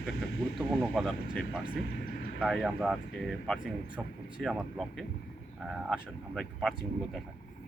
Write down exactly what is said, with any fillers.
একটা গুরুত্বপূর্ণ উপাদান হচ্ছে এই পার্সিং। তাই আমরা আজকে পার্সিং উৎসব করছি আমার ব্লকে। আসেন আমরা একটু পার্সিংগুলো দেখাই।